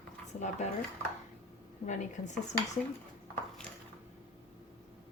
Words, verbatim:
It's a lot better, runny consistency.